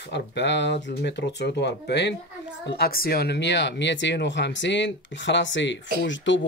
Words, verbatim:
أربعة المترو تسعود وأربعين، الأكسيون مية ميتين وخمسين، الخراصي فوج طوبو